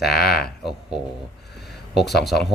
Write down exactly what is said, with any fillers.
จ้าโอ้โหหกสองสองหก